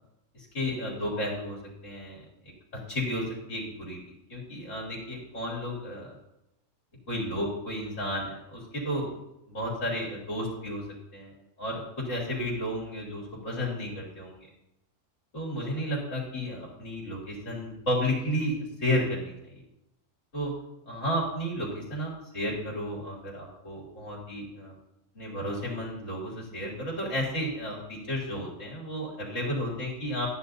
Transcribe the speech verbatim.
इसके अ, दो पहलू हो सकते हैं, एक अच्छी भी हो सकती है, एक बुरी भी। क्योंकि अ, देखिए कौन लोग अ, कोई लोग, कोई इंसान है, उसके तो बहुत सारे दोस्त भी हो सकते हैं और कुछ ऐसे भी लोग होंगे जो उसको पसंद नहीं करते होंगे। तो मुझे नहीं लगता कि अपनी लोकेशन पब्लिकली शेयर करनी चाहिए। तो हाँ, अपनी लोकेशन आप शेयर करो अगर आपको बहुत ही अ, अपने भरोसेमंद लोगों से शेयर करो तो ऐसे अ, फीचर्स जो होते हैं वो अवेलेबल होते हैं कि आप